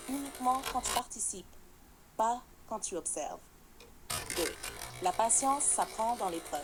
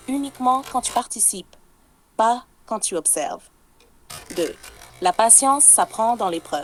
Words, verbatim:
uniquement quand tu participes, pas quand tu observes. deux. La patience s'apprend dans l'épreuve.